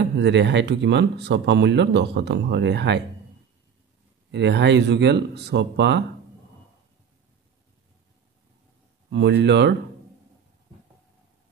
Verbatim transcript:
যে ৰেহাইটো কিমান ছপা মূল্যৰ দহ শতাংশ ৰেহাই ৰেহাই ইজুগেল ছপা মূল্যৰ